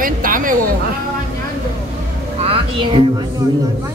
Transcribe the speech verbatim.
Cuéntame vos. Ah, y en el baño.